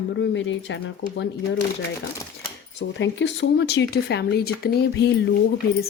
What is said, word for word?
नवंबर में मेरे चैनल को वन ईयर हो जाएगा। So thank you so much YouTube family, जितने भी लोग मेरे